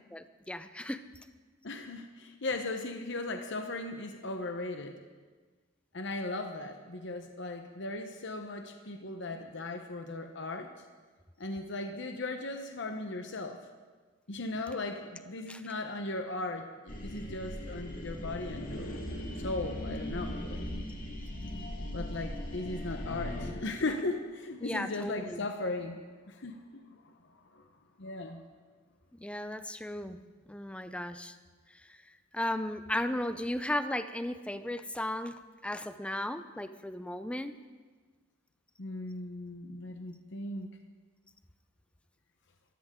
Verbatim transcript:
but yeah. Yeah, so she, he was like, suffering is overrated. And I love that because like there is so much people that die for their art, and it's like, dude, you're just harming yourself. You know, like this is not on your art. This is just on your body and your soul. I don't know. But like this is not art. This yeah, is just totally. Like suffering. Yeah. Yeah, that's true. Oh my gosh. Um, I don't know. Do you have like any favorite song as of now, like for the moment? Hmm, let me think.